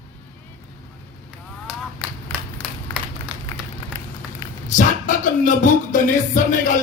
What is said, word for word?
ਜਦ ਤੱਕ ਨਬੂਕਦਨੇਸਰ ਨੇ ਗੱਲ